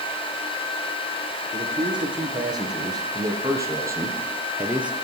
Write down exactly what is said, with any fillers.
It appears the two passengers in their first lawsuit had